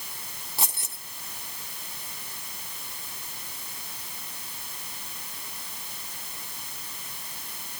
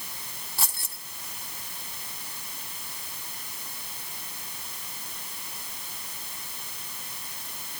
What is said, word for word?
(no speech)